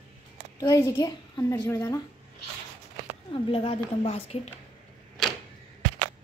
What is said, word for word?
तो भाई देखिए अंदर छोड़ डाला। अब लगा देता हूँ बास्केट।